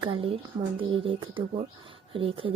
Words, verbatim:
কালীর মন্দিরে রেখে দেবো। রেখে